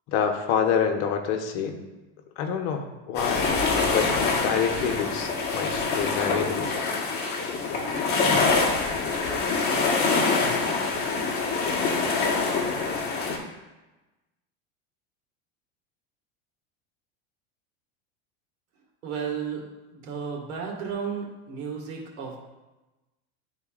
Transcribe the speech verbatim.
The father and daughter scene. I don't know why, but it directly hits my soul. I mean, Well, the background music of